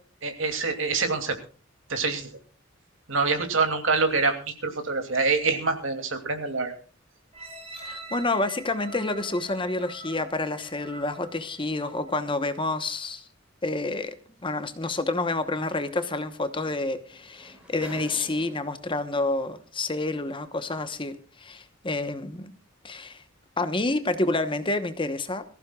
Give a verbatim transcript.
ese, ese concepto. Te soy sincero. No había escuchado nunca lo que era microfotografía. Es, es más, me, me sorprende la verdad. Bueno, básicamente es lo que se usa en la biología para las células o tejidos o cuando vemos, eh, bueno, nos- nosotros nos vemos, pero en las revistas salen fotos de, eh, de medicina mostrando células o cosas así. Em, a mí particularmente me interesa